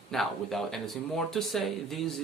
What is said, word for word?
Now, without anything more to say, this